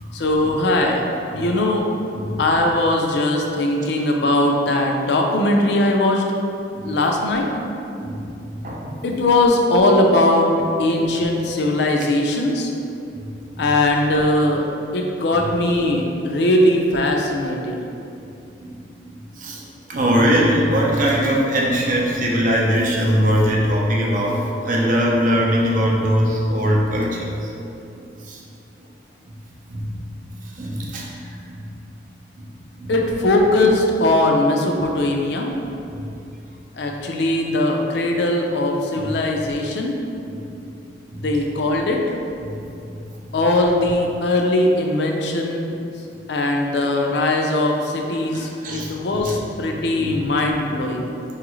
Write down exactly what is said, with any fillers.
So, hi, you know, I was just thinking about that documentary I watched last night. It was all about ancient civilizations and uh, it got me really fascinated. Oh, really? What kind of ancient civilization were they talking about? I love learning about those old cultures. It focused on Mesopotamia, actually, the cradle of civilization, they called it. All the early inventions and the rise of cities, it was pretty mind blowing.